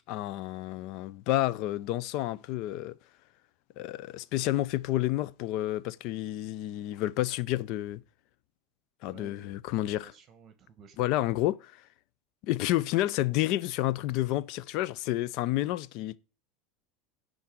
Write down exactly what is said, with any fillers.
un bar euh, dansant un peu euh, euh, spécialement fait pour les noirs pour, euh, parce qu'ils ils veulent pas subir de, enfin, Ouais, de, de comment dire, discrimination et tout, bah, je vois. voilà, en gros. Et puis au final, ça dérive sur un truc de vampire, tu vois, genre c'est c'est un mélange qui,